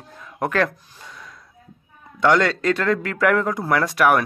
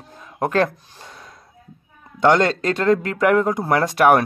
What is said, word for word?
ওকে, তাহলে এটার B prime equal to minus tau N